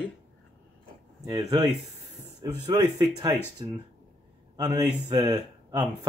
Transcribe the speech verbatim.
Yeah, very, th it was very thick taste, and underneath the um.